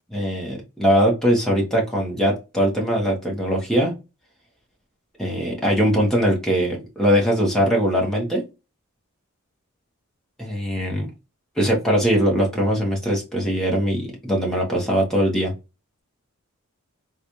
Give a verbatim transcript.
Eh, la verdad, pues ahorita con ya todo el tema de la tecnología, eh, hay un punto en el que lo dejas de usar regularmente. Eh, pues, eh, pero sí, lo- los primeros semestres, pues sí, era mi, donde me la pasaba todo el día.